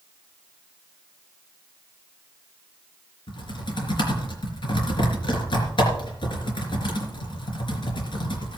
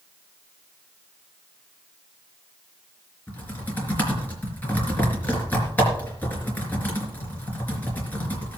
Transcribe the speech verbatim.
(no speech)